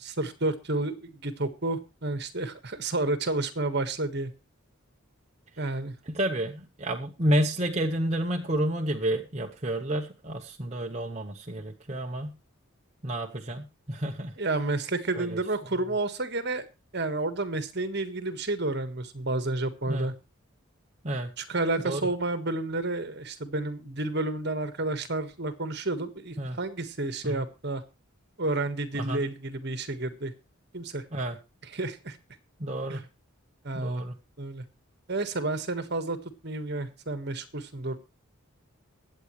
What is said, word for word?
Sırf dört yıl git oku, yani işte sonra çalışmaya başla diye. Yani E, tabii ya bu meslek edindirme kurumu gibi yapıyorlar. Aslında öyle olmaması gerekiyor ama ne yapacaksın? ya meslek Böyle edindirme işte. kurumu olsa gene yani orada mesleğinle ilgili bir şey de öğrenmiyorsun bazen Evet, Japonya'da. evet. Çünkü alakası Doğru. olmayan bölümleri işte benim dil bölümünden arkadaşlarla konuşuyordum. İlk Evet. hangisi şey Hı. yaptı, öğrendiği dille Aha. ilgili bir işe girdi? Kimse. Evet. Doğru. Ha, Doğru. öyle. Neyse ben seni fazla tutmayayım gene. Sen meşgulsündür.